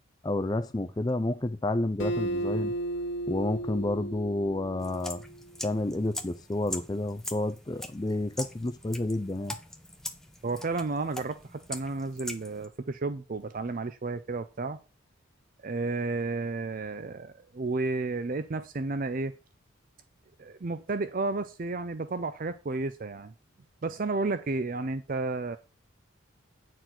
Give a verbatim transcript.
او الرسم وكده، ممكن تتعلم جرافيك ديزاين. وممكن برضو آه، تعمل اديت للصور وكده، وتقعد بيكسب فلوس كويسة جدا يعني. هو فعلا انا جربت حتى ان انا انزل آه، فوتوشوب وبتعلم عليه شويه كده وبتاع. آه، ولقيت نفسي ان انا ايه، مبتدئ اه بس يعني بطلع حاجات كويسه يعني. بس انا بقول لك ايه، يعني انت